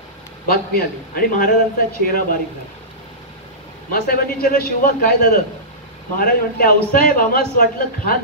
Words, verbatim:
बातमी आली आणि महाराजांचा चेहरा बारीक झाला. मासाहेबांनी विचारलं, शिवबा काय झालं? महाराज म्हटले, आऊसाहेब आम्हास वाटलं खान